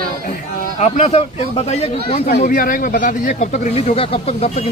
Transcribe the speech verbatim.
अपना सब बताइए कि कौन सा मूवी आ रहा है, बता दीजिए कब तक रिलीज होगा, कब तक, कब तक